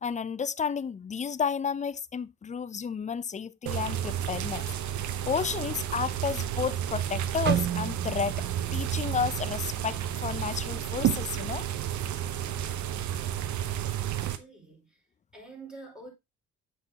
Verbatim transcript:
And understanding these dynamics improves human safety and preparedness. Oceans act as both protectors and threat, teaching us respect for natural forces, you know. Absolutely. And uh,